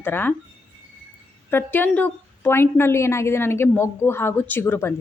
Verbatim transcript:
ನಂತರ ಪ್ರತಿಯೊಂದು ಪಾಯಿಂಟ್ನಲ್ಲಿ ಏನಾಗಿದೆ ನನಗೆ ಮೊಗ್ಗು ಹಾಗೂ ಚಿಗುರು ಬಂದಿದೆ.